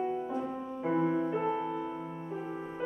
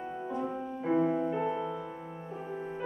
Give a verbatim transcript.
(no speech)